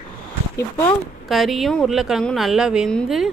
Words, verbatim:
இப்போது கறியும் உருளைக்கிழங்கும் நல்லா வெந்து